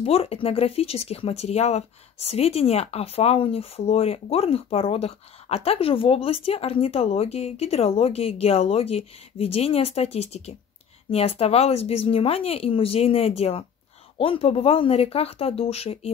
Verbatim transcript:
сбор этнографических материалов, сведения о фауне, флоре, горных породах, а также в области орнитологии, гидрологии, геологии, ведения статистики. Не оставалось без внимания и музейное дело. Он побывал на реках Тадуши и